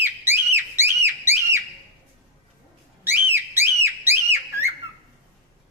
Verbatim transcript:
(no speech)